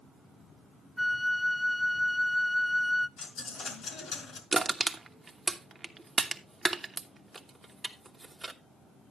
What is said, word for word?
(no speech)